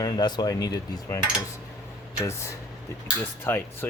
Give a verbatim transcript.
That's why I needed these wrenches, because it gets tight. So